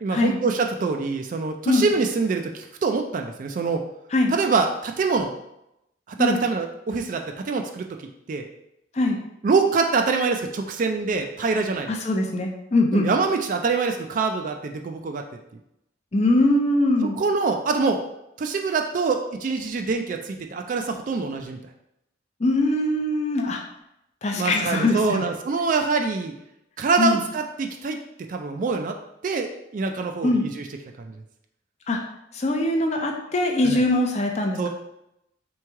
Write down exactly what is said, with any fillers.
今はい。ほんとおっしゃった通り、その都市部うん。に住んでるときふと思ったんですよね。その、はい。例えば建物働くためのうん。オフィスだったり建物作る時って、はい。廊下って当たり前ですけど、直線で平らじゃないであ、すか。そうですね。うんうでも山道っん。て当たり前ですけど、カーブがあって凸凹があってっていう。うーそこん。の、あともう、都市部だと一日中電気がついてて明るさほとんど同じみたいな。うーん、あ、確かにまさにそうですよね。そうなんそのやはり、体を使うん。っていきたいって多分思うようになって、田舎の方に移うん。住してきた感じです。あ、そういうのがあって、移はい。住もされたんですか？そう。